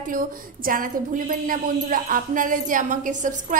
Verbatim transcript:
জানাতে ভুলবেন না বন্ধুরা আপনারা যে আমাকে সাবস্ক্রাইব